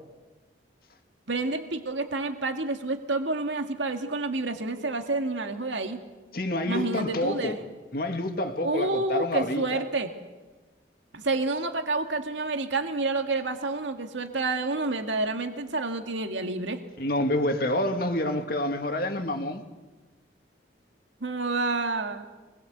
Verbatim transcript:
Prende el pico que está en el patio y le subes todo el volumen así para ver si con las vibraciones se va a hacer ni más lejos de ahí. Sí, no hay luz tampoco. No hay luz tampoco, la cortaron ahorita. ¡Qué suerte! Se vino uno para acá a buscar sueño americano y mira lo que le pasa a uno, qué suerte la de uno, verdaderamente el salón no tiene día libre. No, hombre, fue peor, nos hubiéramos quedado mejor allá en el mamón. Ah.